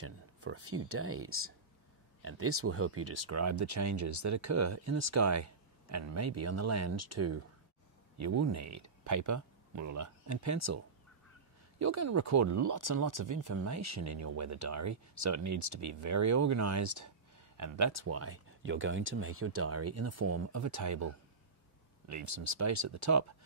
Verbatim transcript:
for a few days. And this will help you describe the changes that occur in the sky, and maybe on the land too. You will need paper, ruler and pencil. You're going to record lots and lots of information in your weather diary, so it needs to be very organized, and that's why you're going to make your diary in the form of a table. Leave some space at the top